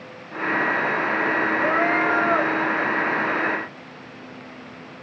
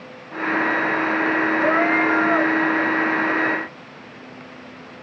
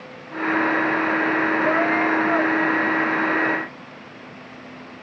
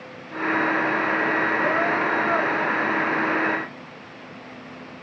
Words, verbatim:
(no speech)